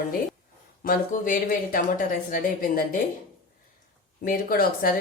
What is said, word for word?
అండి మనకు వేడి వేడి టమాటా రైస్ రెడీ అయిపోయిందండి. మీరు కూడా ఒకసారి